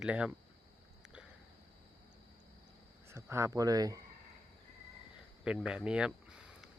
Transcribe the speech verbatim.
เลยครับสภาพก็เลยเป็นแบบนี้ครับ